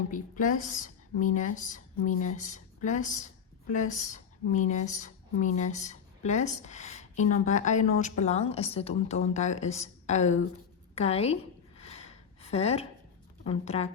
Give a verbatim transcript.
be plus, minus, minus, plus, plus, minus, minus, plus. En dan by eienaarsbelang is dit om te onthou is O K vir onttrek